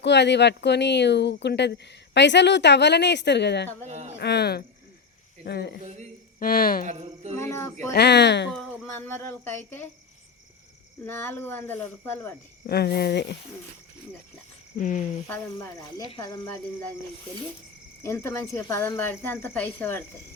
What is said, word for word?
అది పట్టుకొని ఊకుంటది. పైసలు తవ్వాలనే ఇస్తారు కదా. మనమరాలకైతే నాలుగు వందల రూపాయలు పడ్డాయి. అదే అదే అట్లా పదం పాడాలి. పదం పాడిన దాన్ని వెళ్ళి ఎంత మంచిగా పదం పాడితే అంత పైసా పడతాయి.